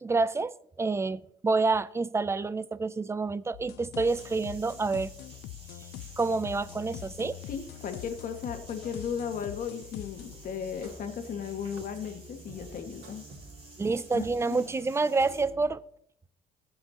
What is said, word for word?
Gracias. Eh, voy a instalarlo en este preciso momento y te estoy escribiendo a ver cómo me va con eso, ¿sí? Sí, cualquier cosa, cualquier duda o algo, y si te estancas en algún lugar me dices y yo te ayudo. Listo, Gina, muchísimas gracias por